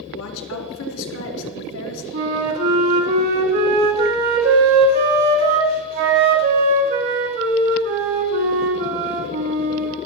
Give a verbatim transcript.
Watch out for the scribes and the Pharisees.